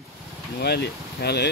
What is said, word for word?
Mobile ख्याल है।